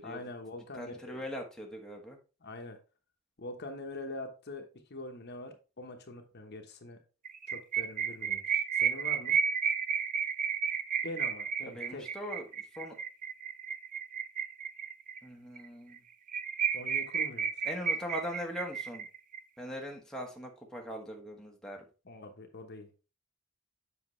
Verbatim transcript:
Aynen Volkan. Tentrivele atıyordu galiba. Aynen. Volkan Demirel'e attığı iki gol mü ne var? O maçı unutmuyorum. Gerisini çok derindir benim için. Senin var mı? En ama. Ya benim işte o son... Hmm. Onyekuru mu yoksa? En unutamadığım ne biliyor musun? Fener'in sahasına kupa kaldırdığımız derbi. Abi o değil.